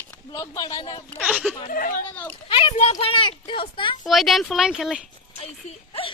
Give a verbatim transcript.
blog বানানা blog বানানা আরে blog বানাতে হস্তা ওই দেন ফুলাইন খেলে আইছি